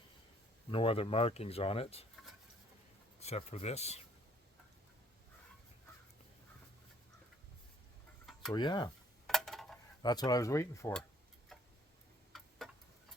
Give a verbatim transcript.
No other markings on it except for this. So yeah, that's what I was waiting for.